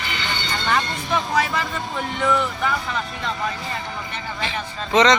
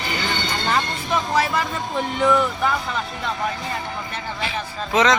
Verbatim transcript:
আল্লাহ পুস্তক কয়বার যে পড়লো তাও খালাসি লাভ হয়নি, এখনো দেখা যায়